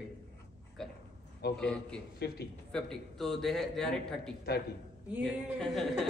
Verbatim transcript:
Correct. Okay. Okay. fifty. fifty. So they they are at thirty. thirty. Yeah.